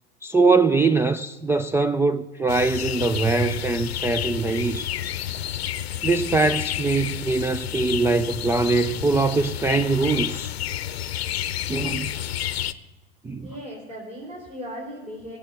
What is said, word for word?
So on Venus, the sun would rise in the west and set in the east. This fact makes Venus feel like a planet full of strange rules. Yes, the Venus really behaved